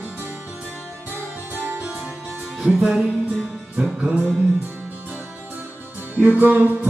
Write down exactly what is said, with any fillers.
二人で抱かれ行こう